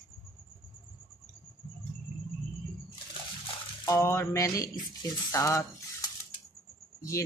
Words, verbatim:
और मैंने इसके साथ ये